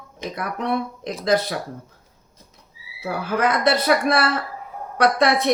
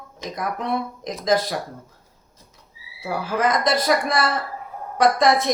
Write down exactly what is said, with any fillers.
એક આપણો, એક દર્શકનો. તો હવે આ દર્શકના પત્તા છે